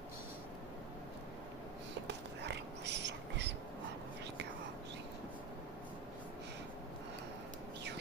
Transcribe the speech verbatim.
Podernos solos. Me quedo así. Dios